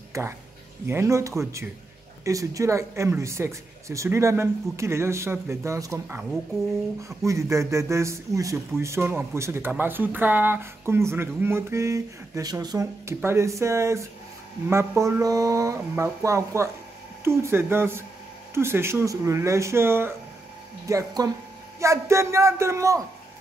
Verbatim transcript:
car il y a un autre Dieu. Et ce Dieu-là aime le sexe. C'est celui-là même pour qui les gens chantent les danses comme Aroko, où ils, de, de, de, où ils se positionnent en position de Kamasutra, comme nous venons de vous montrer, des chansons qui parlent de sexe, Mapolo, ma quoi, quoi, toutes ces danses, toutes ces choses, le lécheur, il y a comme, il y a tellement, tellement.